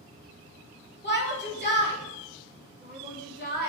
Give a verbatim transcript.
Why won't you die? Why won't you die?